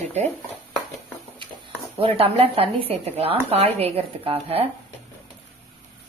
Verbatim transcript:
ஒரு டம்ளர் தண்ணி சேர்த்துக்கலாம் காய் வேகிறதுக்காக.